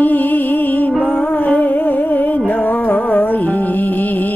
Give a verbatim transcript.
माए